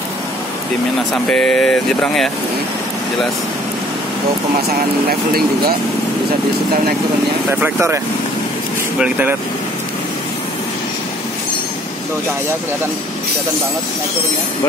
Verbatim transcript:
di Mina sampai nyebrang ya. Hmm. Jelas. Untuk pemasangan leveling juga bisa disetel naik turunnya. Reflektor ya. Boleh kita lihat. Tuh cahaya kelihatan kelihatan banget naik turunnya.